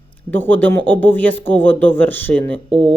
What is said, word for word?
Доходимо обов'язково до вершини О.